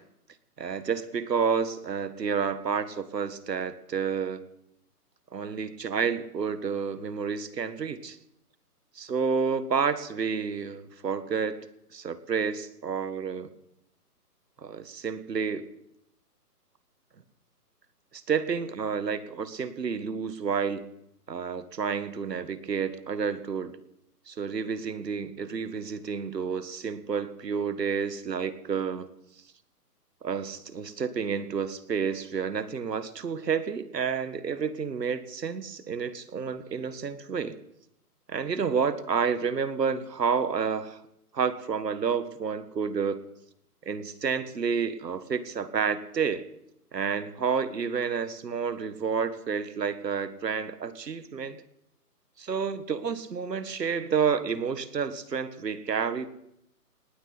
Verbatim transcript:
Uh, just because uh, there are parts of us that uh, only childhood uh, memories can reach. So, parts we uh, forget, suppress, or uh, uh, simply stepping, uh, like, or simply lose while uh, trying to navigate adulthood. So, revisiting the revisiting those simple, pure days, like uh, uh, st- stepping into a space where nothing was too heavy and everything made sense in its own innocent way. And you know what? I remember how a hug from a loved one could uh, instantly uh, fix a bad day, and how even a small reward felt like a grand achievement. So, those moments share the emotional strength we carry